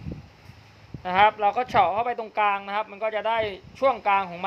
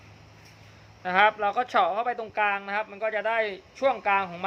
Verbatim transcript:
นะครับเราก็เฉาะเข้าไปตรงกลางนะครับมันก็จะได้ช่วงกลางของมัน